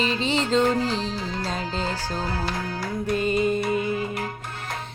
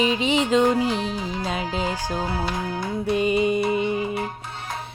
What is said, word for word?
ಹಿಡಿದು ನೀ ನಡೆಸು ಮುಂದೆ